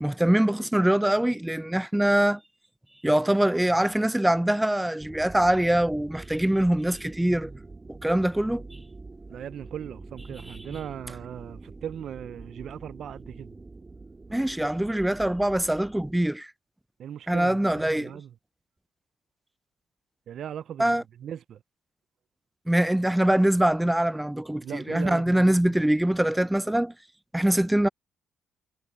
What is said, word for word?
مهتمين بقسم الرياضة قوي، لأن احنا يعتبر ايه، عارف الناس اللي عندها جي بيات عالية ومحتاجين منهم ناس كتير والكلام ده كله. لا يا ابني، كل الاقسام كده. احنا عندنا في الترم جي بي ات اربعه قد كده. ماشي، عندكم جي بيات أربعة بس عددكم كبير. ايه احنا المشكله؟ عددنا قليل. عادي. هي ليها علاقه بال... آه، بالنسبه. ما انت احنا بقى النسبة عندنا أعلى من عندكم لا، بكتير، يعني كده احنا عندنا عادي. نسبة اللي بيجيبوا تلاتات مثلا، احنا ستين.